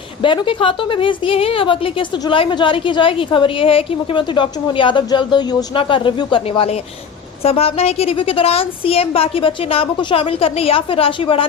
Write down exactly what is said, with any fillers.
बहनों के खातों में भेज दिए हैं। अब अगली किस्त जुलाई में जारी की जाएगी। खबर यह है कि मुख्यमंत्री डॉक्टर मोहन यादव जल्द योजना का रिव्यू करने वाले हैं। संभावना है कि रिव्यू के दौरान सीएम बाकी बचे नामों को शामिल करने या फिर राशि बढ़ाने